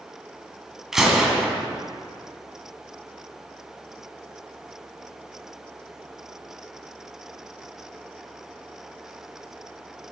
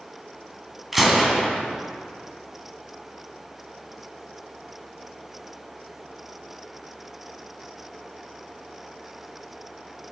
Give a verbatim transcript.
(no speech)